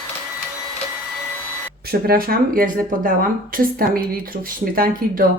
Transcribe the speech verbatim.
Przepraszam, ja źle podałam. trzysta mililitrów śmietanki do